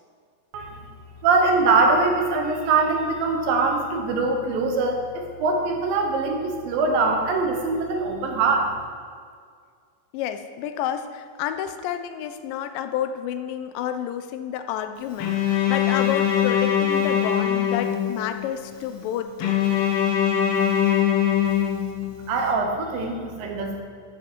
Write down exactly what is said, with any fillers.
Well, in that way, misunderstandings become chance to grow closer if both people are willing to slow down and listen with an open heart. Yes, because understanding is not about winning or losing the argument, but about protecting the bond that matters to both. I also think misunderstandings